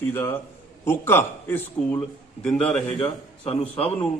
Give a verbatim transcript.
ਦਾ ਹੋਕਾ ਇਹ ਸਕੂਲ ਦਿੰਦਾ ਰਹੇਗਾ। ਸਾਨੂੰ ਸਭ ਨੂੰ